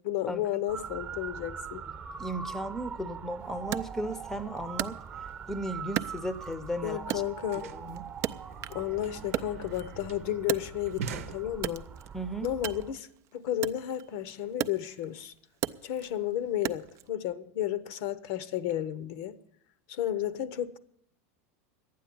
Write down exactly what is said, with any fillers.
Buna, bu Kanka ana nasıl tanımayacaksın? imkanı yok unutmam. Allah aşkına sen anlat. Bu Nilgün size tezden Ya yapacak kanka, planını. Allah aşkına kanka bak daha dün görüşmeye gittim, tamam mı? Hı hı. Normalde biz bu kadınla her perşembe görüşüyoruz. Çarşamba günü mail attık. Hocam yarın saat kaçta gelelim diye. Sonra biz zaten çok